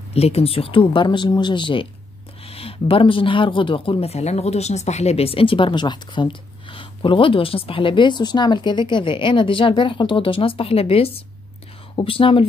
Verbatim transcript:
لكن سورتو برمج الموجة الجاية، برمج نهار غدوة. قول مثلا غدوة باش نصبح لاباس، انت برمج وحدك فهمت، قول غدوة باش نصبح لاباس وش نعمل كذا كذا. انا ديجا البارح قلت غدوة باش نصبح لاباس وباش نعمل